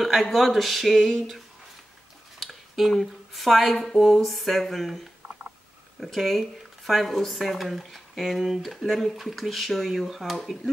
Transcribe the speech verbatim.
I got the shade in five oh seven. Okay, five oh seven, and let me quickly show you how it looks.